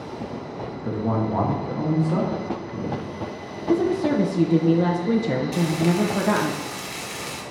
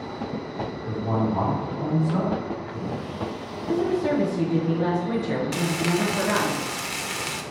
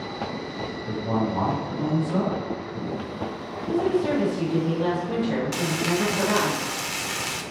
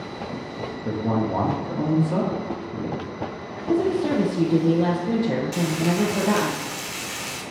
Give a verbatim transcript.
Does one want to own some? This is a service you did me last winter, which is never forgotten.